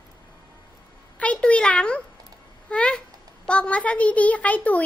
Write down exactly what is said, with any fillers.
ใครตุยหลังฮะบอกมาซะดีๆใครตุย